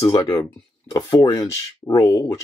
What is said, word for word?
This is like a, a four inch roll, which